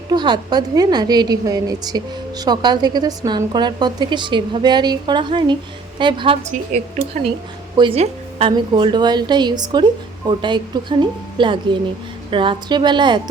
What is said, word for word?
একটু হাত পা ধুয়ে না রেডি হয়ে নিচ্ছে। সকাল থেকে তো স্নান করার পর থেকে সেভাবে আর ইয়ে করা হয়নি, তাই ভাবছি একটুখানি ওই যে আমি গোল্ড অয়েলটা ইউজ করি ওটা একটুখানি লাগিয়ে নিই। রাত্রেবেলা এত